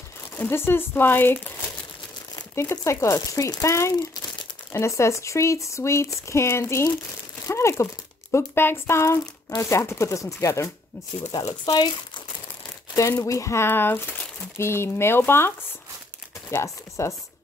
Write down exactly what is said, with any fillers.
And this is like, I think it's like a treat bag. And it says treats, sweets, candy. Kind of like a book bag style. Okay, I have to put this one together and see what that looks like. Then we have the mailbox. Yes, it says